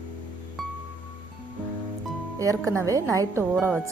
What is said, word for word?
ஏற்கனவே நைட்டு ஊற வச்சு